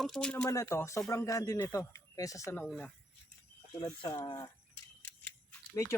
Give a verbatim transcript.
Ang tool naman na to, sobrang gaan din ito kaysa sa nauna. Tulad sa medyo